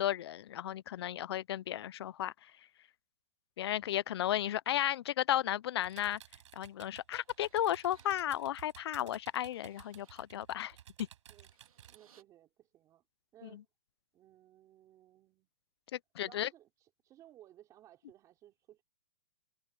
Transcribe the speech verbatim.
多人，然后你可能也会跟别人说话，别人也可能问你说，哎呀，你这个道难不难呢？然后你不能说啊，别跟我说话，我害怕，我是 I 人，然后你就跑掉吧。嗯，那确实不行了。嗯嗯，这绝对。其实我的想法其实还是出去。